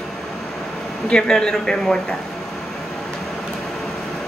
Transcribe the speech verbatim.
Give it a little bit more depth.